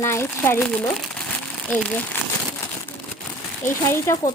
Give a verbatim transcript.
Nice শাড়িগুলো। এই যে এই শাড়িটা কত